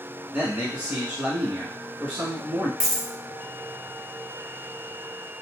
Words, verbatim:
Then they besieged Lamina for some more.